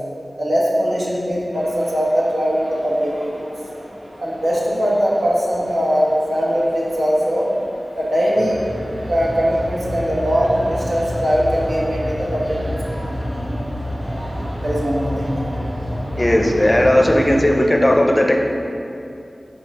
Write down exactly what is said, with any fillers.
The less pollution means persons are the travel to public roads. And best for the person uh, family trips also. The daily uh, commitments and the long distance travel can be made in the public transport. That is one more thing. Yes, and also we can say we can talk about the tech